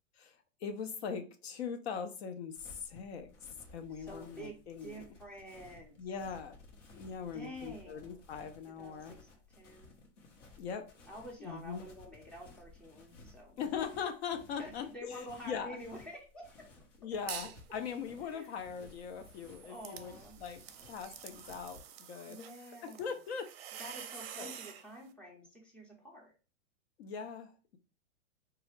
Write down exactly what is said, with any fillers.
It was, like, two thousand six, and we were So, big making difference. Yeah. Yeah, we're making Dang. thirty five an two thousand hour. six to ten. Yep. I was young, I Mhm. wasn't gonna make it, I was thirteen, so they weren't gonna hire me Yeah. anyway. Yeah. I mean, we would've hired you if you if you would, Aw. like, pass things out good. Yeah. That is so crazy, the time frame, six years apart. Yeah.